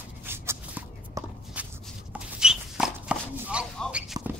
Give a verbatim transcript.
Au, au.